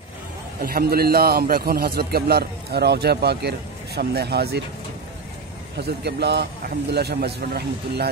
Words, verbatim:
আলহামদুলিল্লাহ আমরা এখন হযরত কিবলার রওজা পাকের সামনে হাজির। হযরত কিবলা আলহামদুলিল্লাহ শাহ মাজিদ রহমাতুল্লাহ